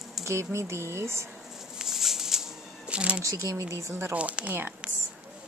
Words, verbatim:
gave me these, and then she gave me these little ants.